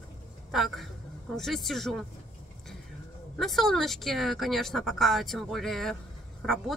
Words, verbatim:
Так, уже сижу. На солнышке, конечно, пока, тем более, работаю.